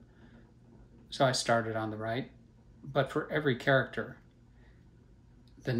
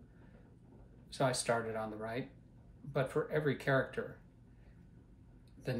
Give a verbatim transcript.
So I started on the right, but for every character, the